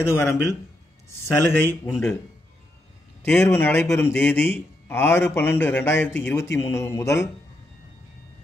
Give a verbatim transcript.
வயது வரம்பில் சலுகை உண்டு. தேர்வு நடைபெறும் தேதி ஆறு பன்னெண்டு ரெண்டாயிரத்தி இருபத்தி மூணு முதல்